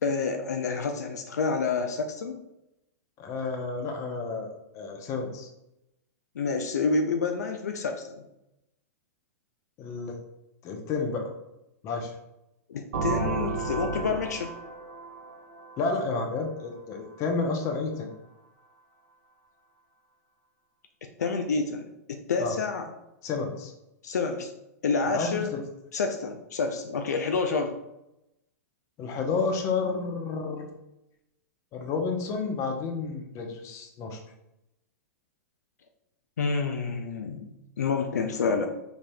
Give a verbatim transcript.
آآ أنا قصدي يعني استقرينا على ساكستون؟ آآ لأ آآ سيفنز. ماشي يب يبقى الناينث بيك ساكستون. ال التاني بقى، العاشر. الtenth ممكن بقى ميتشل. لأ، لأ، يا بجد الت التامن أصلًا إيتن. التامن إيتن، آه، التاسع سيمونز. سيمونز، العاشر العاشر سيكستون. ساكستون، ساكستون، أوكي، الحداشر الحداشر روبنسون، بعدين بريدجز اتناشر. إمم، ممكن فعلًا.